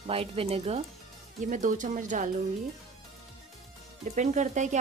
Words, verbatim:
White vinegar, ये मैं दो चम्मच डाल लूँगी। डिपेंड करता है कि